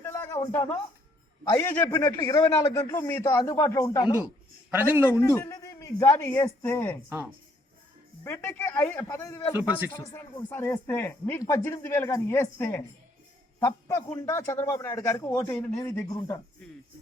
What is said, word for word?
లాగా ఉంటాను, అయ్యే చెప్పినట్లు ఇరవై నాలుగు గంటలు మీతో అందుబాటులో ఉంటాను. ప్రజల్లో ఉండు. మీకు గాని వేస్తే బిడ్డకి పదహైదు వేలు సంవత్సరానికి ఒకసారి వేస్తే, మీకు పద్దెనిమిది వేలు కానీ వేస్తే తప్పకుండా చంద్రబాబు నాయుడు గారికి ఓటేయని నేను దగ్గర ఉంటాను.